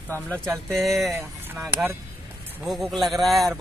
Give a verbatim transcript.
तो हम लोग चलते हैं अपना घर, भूख भूख लग रहा है।